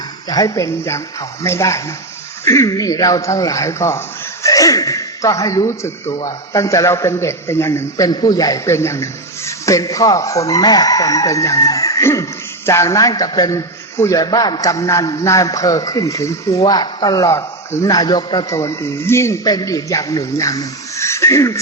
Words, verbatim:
จะให้เป็นอย่างเอาไม่ได้นะ นี่เราทั้งหลายก็ ก็ให้รู้สึกตัวตั้งแต่เราเป็นเด็กเป็นอย่างหนึ่งเป็นผู้ใหญ่เป็นอย่างหนึ่งเป็นพ่อคนแม่คนเป็นอย่างหนึ่ง จากนั้นจะเป็นผู้ใหญ่บ้านกำนันนายอำเภอขึ้นถึงผู้ว่าตลอดถึงนายกรัฐมนตรียิ่งเป็นอีกอย่างหนึ่งอย่างหนึ่ง